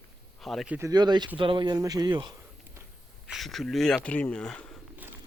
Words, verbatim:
Hareket ediyor da hiç bu tarafa gelme şeyi yok. Şu küllüğü yatırayım ya.